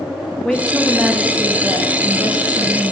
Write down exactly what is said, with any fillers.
Wait till the magic is dead and just